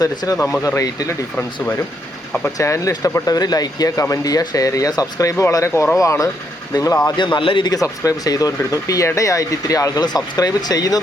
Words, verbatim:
അനുസരിച്ച് നമുക്ക് റേറ്റിൽ ഡിഫറൻസ് വരും. അപ്പോൾ ചാനൽ ഇഷ്ടപ്പെട്ടവർ ലൈക്ക് ചെയ്യുക, കമൻറ്റ് ചെയ്യുക, ഷെയർ ചെയ്യുക. സബ്സ്ക്രൈബ് വളരെ കുറവാണ്. നിങ്ങൾ ആദ്യം നല്ല രീതിക്ക് സബ്സ്ക്രൈബ് ചെയ്തുകൊണ്ടിരുന്നു. ഇപ്പോൾ ഈ ഇടയായിട്ട് ഇത്തിരി ആളുകൾ സബ്സ്ക്രൈബ് ചെയ്യുന്നത്